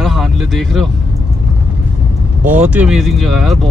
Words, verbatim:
हानले देख रहे हो, बहुत ही अमेजिंग जगह है यार।